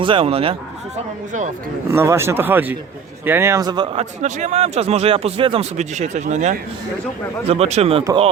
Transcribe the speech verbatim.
Muzeum, no nie? To są same muzea w tym. No właśnie o to chodzi. Ja nie mam za... A, znaczy ja mam czas, może ja pozwiedzam sobie dzisiaj coś, no nie? Zobaczymy. O!